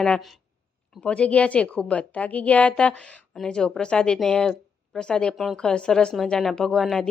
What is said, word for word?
પહોંચી ગયા છે, ખૂબ જ થાકી ગયા હતા. અને જો પ્રસાદીને પ્રસાદે પણ સરસ મજાના ભગવાનના